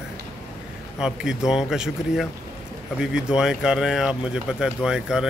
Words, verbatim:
आपकी दुआओं का शुक्रिया। अभी भी दुआएं कर रहे हैं आप, मुझे पता है दुआएं कर रहे हैं।